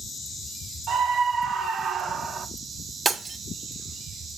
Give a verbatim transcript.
(no speech)